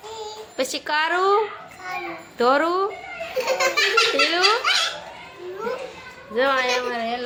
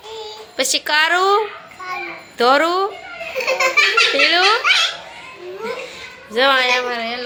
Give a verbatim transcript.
પછી કારું ધોરું પીળું જો અમારે